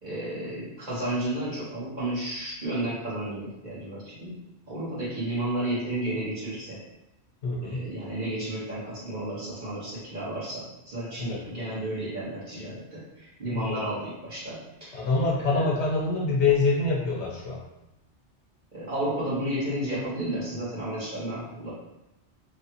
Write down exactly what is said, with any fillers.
Eee, kazancından çok Avrupa'nın şu yönden kazancına ihtiyacı var Çin'in. Avrupa'daki limanları yeterince ele geçirirse, Hı hı. eee, yani ele geçirmekten kastım oraları satın alırsa, kiralarsa. Zaten Çin Evet. genelde öyle ilerler ticarette. Limanlar alır ilk başta. Adamlar Panama Eee kanalının bir benzerini yapıyorlar şu an. Eee, Avrupa'da bunu yeterince yapabilirlerse zaten amaçlarına ula